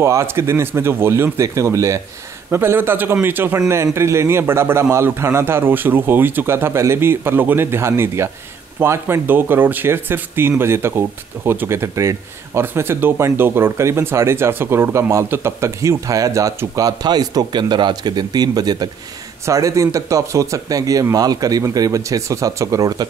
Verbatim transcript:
तो आज के दिन इसमें जो वॉल्यूम्स देखने को मिले हैं, मैं पहले बता चुका हूँ म्यूचुअल फंड ने एंट्री लेनी है, बड़ा बड़ा माल उठाना था और वो शुरू हो ही चुका था पहले भी, पर लोगों ने ध्यान नहीं दिया। पाँच पॉइंट दो करोड़ शेयर सिर्फ तीन बजे तक उठ हो चुके थे ट्रेड, और उसमें से दो पॉइंट दो करोड़ करीबन साढ़े चार सौ करोड़ का माल तो तब तक ही उठाया जा चुका था स्टॉक के अंदर। आज के दिन तीन बजे तक साढ़े तीन तक तो आप सोच सकते हैं कि ये माल करीबन करीबन छः सौ सात सौ करोड़ तक